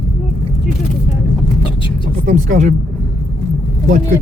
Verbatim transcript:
Ну, чуть-чуть осталось. А потом скажем, батько